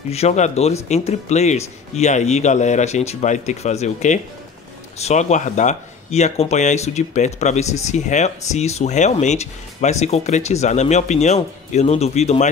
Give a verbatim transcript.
jogadores entre players. E aí, galera, a gente vai ter que fazer o quê? Só aguardar e acompanhar isso de perto para ver se, se, se isso realmente vai se concretizar. Na minha opinião, eu não duvido mais